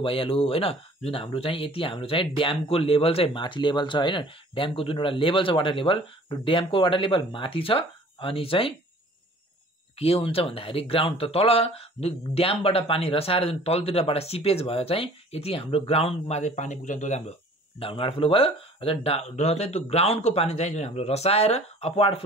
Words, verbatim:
भइहाल्यो हैन जुन हाम्रो चाहिँ यति हाम्रो चाहिँ ड्यामको लेभल चाहिँ माथि लेभल छ हैन ड्यामको जुन एउटा लेभल छ वाटर लेभल त्यो ड्यामको वाटर लेभल माथि छ अनि चाहिँ के हुन्छ भन्दाखेरि ग्राउन्ड त तल ड्यामबाट पानी रसाएर जुन तलतिरबाट सिपेज भएर चाहिँ यति हाम्रो ग्राउन्डमा चाहिँ पानी पुग्छ त्यो हाम्रो डाउनवार्ड फ्लो भयो र चाहिँ त्यो ग्राउन्डको पानी चाहिँ जुन हाम्रो रसाएर अपवार्ड